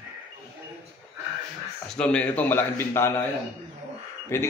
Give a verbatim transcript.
As doon, may itong malaking bintana yan. Pwede